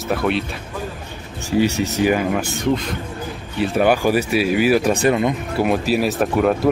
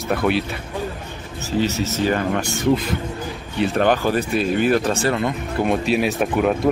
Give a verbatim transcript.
esta joyita. Sí, sí, sí, vean nomás. Uf. Y el trabajo de este vidrio trasero, ¿no? Como tiene esta curvatura.